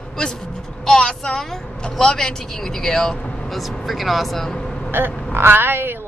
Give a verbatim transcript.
It was awesome. I love antiquing with you, Gail. It was freaking awesome. Uh, I